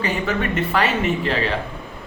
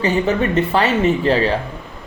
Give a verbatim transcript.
कहीं पर भी डिफाइन नहीं किया गया है।